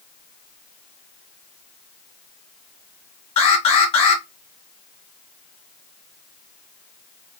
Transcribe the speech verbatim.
(no speech)